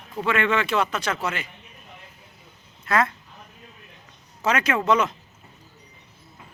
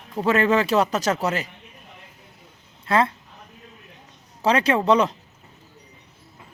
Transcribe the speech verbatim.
উপরে এইভাবে কেউ অত্যাচার করে? হ্যাঁ করে কেউ? বলো।